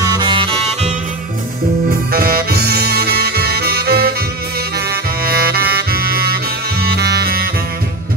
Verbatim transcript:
(no speech)